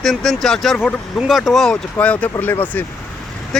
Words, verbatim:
ਤਿੰਨ ਤਿੰਨ ਚਾਰ ਚਾਰ ਫੁੱਟ ਡੂੰਘਾ ਟੋਆ ਹੋ ਚੁੱਕਾ ਹੈ ਉੱਥੇ ਪਰਲੇ ਪਾਸੇ। ਤੇ